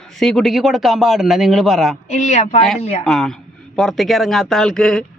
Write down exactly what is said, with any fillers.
സീക്കുട്ടിക്ക് കൊടുക്കാൻ പാടുണ്ടോ നിങ്ങൾ പറ? ഇല്ല, പാടില്ല. ആ, പുറത്തേക്ക് ഇറങ്ങാത്ത ആൾക്ക്